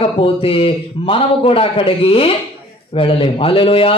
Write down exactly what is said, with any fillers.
కాకపోతే మనము కూడా అక్కడికి వెళ్ళలేము. హల్లెలూయా.